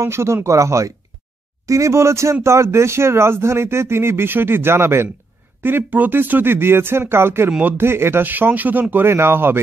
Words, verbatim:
সংশোধন করা হয়। তিনি বলেছেন তার দেশের রাজধানীতে তিনি বিষয়টি জানাবেন। তিনি প্রতিশ্রুতি দিয়েছেন কালকের মধ্যে এটা সংশোধন করে নেওয়া হবে।